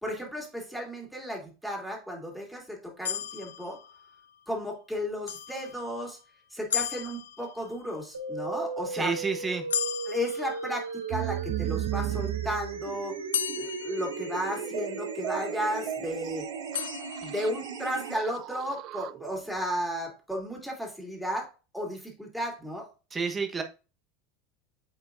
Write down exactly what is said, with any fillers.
Por ejemplo, especialmente en la guitarra, cuando dejas de tocar un tiempo, como que los dedos se te hacen un poco duros, ¿no? O sea, sí, sí, sí. Es la práctica la que te los va soltando, lo que va haciendo que vayas de, de un traste al otro, con, o sea, con mucha facilidad o dificultad, ¿no? Sí, sí, claro.